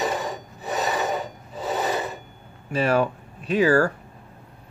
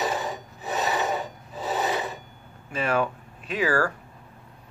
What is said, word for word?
Now here